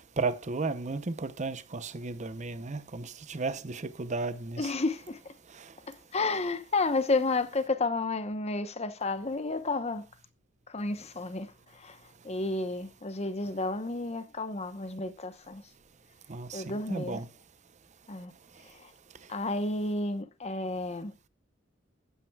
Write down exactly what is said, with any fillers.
Pra tu é muito importante conseguir dormir, né? Como se tu tivesse dificuldade nisso. É, mas teve uma época que eu tava meio estressada e eu tava com insônia. E os vídeos dela me acalmavam, as meditações. Nossa, eu sim, dormia. É bom. É. Aí, é...